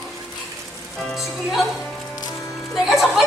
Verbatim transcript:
죽으면 내가 정말